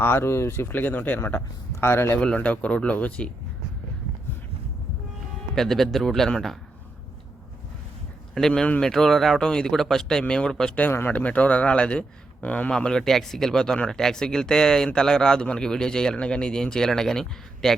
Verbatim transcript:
ఆరు షిఫ్ట్ల కింద ఉంటాయి అనమాట. ఆరు లెవెల్లో ఉంటాయి ఒక రోడ్లో వచ్చి, పెద్ద పెద్ద రోడ్లు అనమాట. అంటే మేము మెట్రోలో రావడం ఇది కూడా ఫస్ట్ టైం, మేము కూడా ఫస్ట్ టైం అనమాట. మెట్రోలో రాలేదు, మామూలుగా ట్యాక్సీకి వెళ్ళిపోతాం అనమాట. ట్యాక్సీకి వెళ్తే ఇంతలా రాదు మనకి వీడియో చేయాలన్నా కానీ, ఇది ఏం చేయాలన్నా కానీ. ట్యాక్సీ